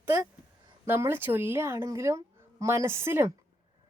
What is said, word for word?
നമ്മൾ ചൊല്ലുകയാണെങ്കിലും മനസ്സിലും